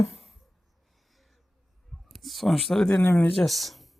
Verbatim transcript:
Sonuçları deneyimleyeceğiz.